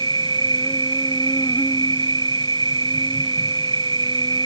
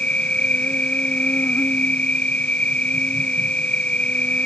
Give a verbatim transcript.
(no speech)